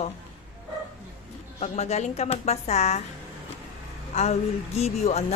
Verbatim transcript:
Pag magaling ka magbasa, I will give you a